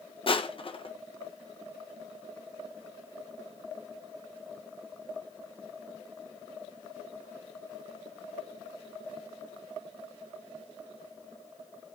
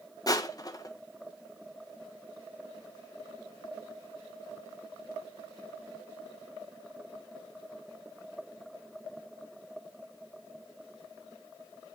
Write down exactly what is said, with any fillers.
(no speech)